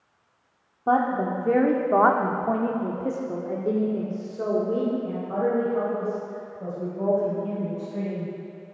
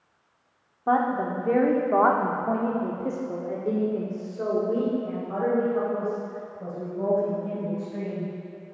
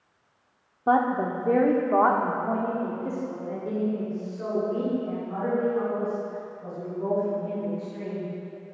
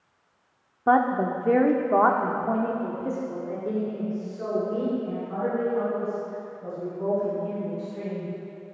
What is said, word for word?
But the very thought of pointing a pistol at anything so weak and utterly helpless was revolting in the extreme.